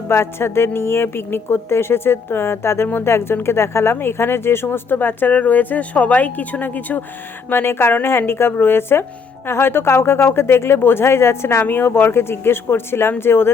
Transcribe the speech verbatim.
বাচ্চাদের নিয়ে পিকনিক করতে এসেছে, তাদের মধ্যে একজনকে দেখালাম। এখানে যে সমস্ত বাচ্চারা রয়েছে সবাই কিছু না কিছু মানে কারণে হ্যান্ডিক্যাপ রয়েছে, হয়তো কাউকে কাউকে দেখলে বোঝাই যাচ্ছে না। আমিও বরকে জিজ্ঞেস করছিলাম যে ওদের